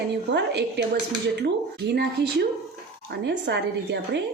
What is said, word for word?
એની ઉપર એક table spoon જેટલું ઘી નાખીશું અને સારી રીતે આપણે